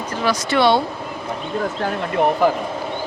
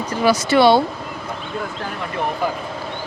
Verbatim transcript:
റെസ്റ്റും ആവും. റെസ്റ്റാണ് വണ്ടി ഓഫാക്കാം.